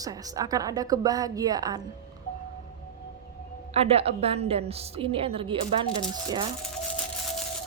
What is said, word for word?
sukses, akan ada kebahagiaan. Ada abundance, ini energi abundance ya.